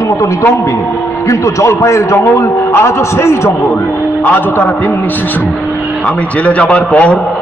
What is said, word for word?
মতো নিতম্বে, কিন্তু জলপাইয়ের জঙ্গল আজও সেই জঙ্গল, আজও তারা তেমনি শিশু। আমি জেলে যাবার পর